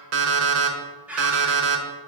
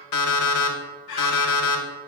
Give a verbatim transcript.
(no speech)